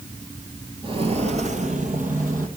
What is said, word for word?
(no speech)